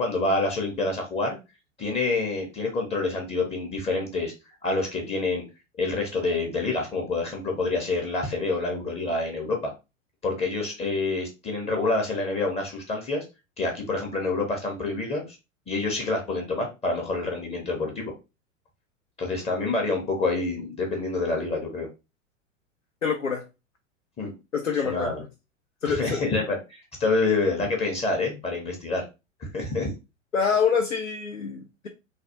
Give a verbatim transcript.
cuando va a las Olimpiadas a jugar, tiene, tiene controles antidoping diferentes a los que tienen el resto de, de ligas, como por ejemplo podría ser la A C B o la Euroliga en Europa, porque ellos eh, tienen reguladas en la N B A unas sustancias que aquí, por ejemplo, en Europa están prohibidas y ellos sí que las pueden tomar para mejorar el rendimiento deportivo. Entonces también varía un poco ahí dependiendo de la liga, yo creo. Qué locura. Hmm. Esto que marca. Esto da que pensar, ¿eh? Para investigar. Aún así,